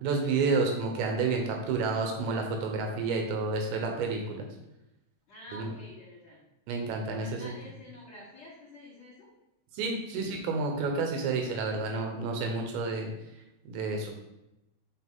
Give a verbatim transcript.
los videos como quedan de bien capturados, como la fotografía y todo esto de las películas. Entonces, Ah, me, ok, ya, ya, ya. me encanta en ese ¿Las sentido. escenografías, qué se dice eso? Sí, sí, sí, como creo que así se dice, la verdad no, no sé mucho de, de eso.